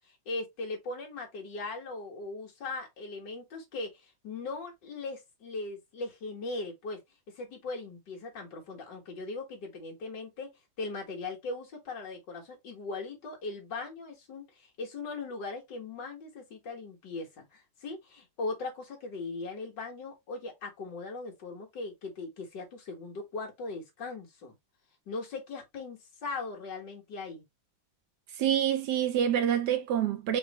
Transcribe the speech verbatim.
este, le ponen material o, o usa elementos que no les, les, les genere pues ese tipo de limpieza tan profunda. Aunque yo digo que independientemente del material que uses para la decoración, igualito el baño es, un, es uno de los lugares que más necesita limpieza, ¿sí? Otra cosa que te diría en el baño, oye, acomódalo de forma que, que, te, que sea tu segundo cuarto de descanso. No sé qué has pensado realmente ahí. Sí, sí, sí, es verdad, te compré.